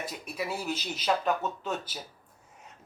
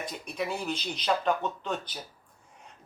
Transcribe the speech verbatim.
এটা নিয়ে বেশি হিসাবটা করতে হচ্ছে।